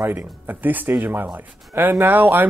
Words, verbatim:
writing at this stage of my life. And now I'm